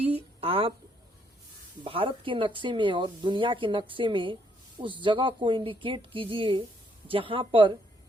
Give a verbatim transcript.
कि आप भारत के नक्शे में और दुनिया के नक्शे में उस जगह को इंडिकेट कीजिए जहां पर